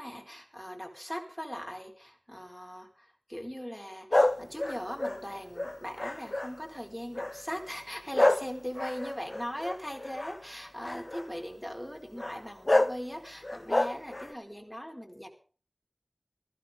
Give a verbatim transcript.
uh, đọc sách với lại uh, kiểu như là trước giờ mình toàn bảo là không có thời gian đọc sách hay là xem tivi như bạn nói á, thay thế uh, thiết bị điện tử, điện thoại bằng tivi á, thật ra là cái thời gian đó là mình dành